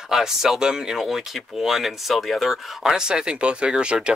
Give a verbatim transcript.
uh, sell them, you know, only keep one and sell the other. Honestly, I think both figures are definitely